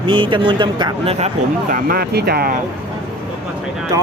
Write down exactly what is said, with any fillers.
มีจำนวนจำกัดนะครับผมสามารถที่จะจอง